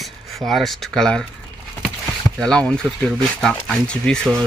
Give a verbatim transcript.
Forest colour இதெல்லாம் one fifty rupees தான். அஞ்சு பீஸ்